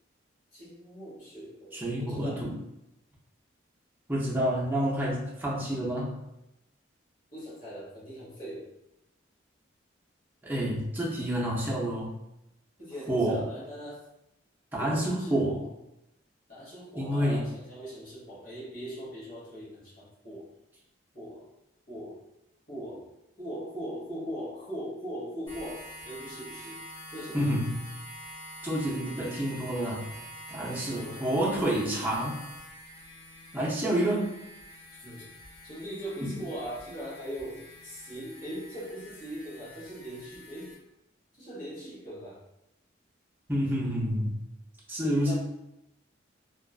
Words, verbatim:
水火土，不知道了，那么快放弃了吗？哎，这题很好笑的哦。火，答案是火，因为嗯哼，周杰伦的听多了，答案是火腿肠。来笑一个，兄弟就不错啊，居然还有谐，诶，这不是谐音梗啊，这是连续，诶，这是连续梗啊。嗯哼哼，是不是？